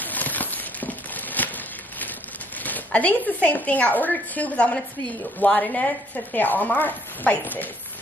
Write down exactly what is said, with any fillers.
I think it's the same thing. I ordered two because I want it to be wide enough to fit all my spices.